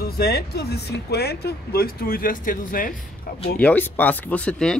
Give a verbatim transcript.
duzentos e cinquenta, dois Twitter S T duzentos, acabou. E é o espaço que você tem